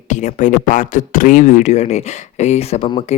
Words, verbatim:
ഇട്ടീന്. അപ്പോൾ അതിൻ്റെ part three video ആണ്. ഈ അപ്പം നമുക്ക്